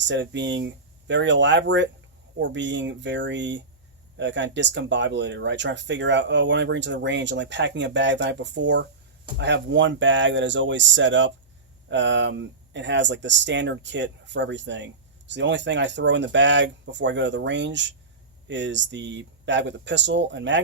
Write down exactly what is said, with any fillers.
instead of being very elaborate or being very uh, kind of discombobulated, right? Trying to figure out, oh, what am I bringing to the range? I'm like packing a bag the night before. I have one bag that is always set up um, and has like the standard kit for everything. So the only thing I throw in the bag before I go to the range is the bag with the pistol and mag